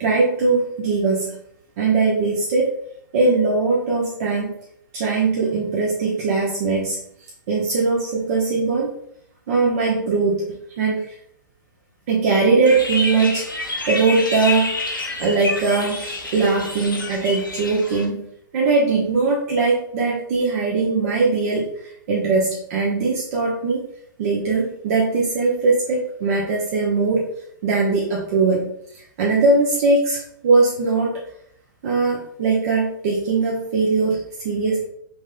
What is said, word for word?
tried to give us, and I wasted a lot of time trying to impress the classmates instead of focusing on uh, my growth. And I carried it too much about the uh, like uh, laughing and uh, joking, and I did not like that the hiding my real interest. And this taught me later that the self-respect matters uh, more than the approval. Another mistake was not uh, like uh, taking a failure serious